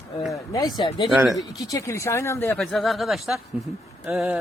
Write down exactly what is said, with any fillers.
Ee, neyse dediğim yani... gibi iki çekiliş aynı anda yapacağız arkadaşlar. Hı hı. Ee,